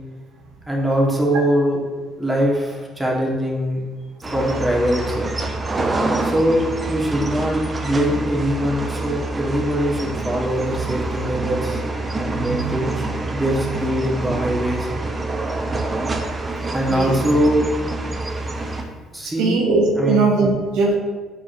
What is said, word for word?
and also life challenging for the drivers also. So we should not blame anyone. So everybody should follow the safety measures and maintain their speed in the highways, and also see. Speed is I one of mean, the